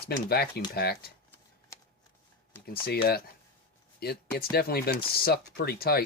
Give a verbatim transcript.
it's been vacuum packed. You can see that it, it's definitely been sucked pretty tight.